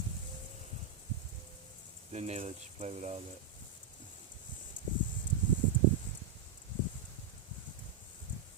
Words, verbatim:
Then they let you play with all that.